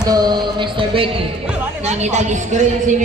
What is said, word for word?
to Mister Becky. Nangitag screen si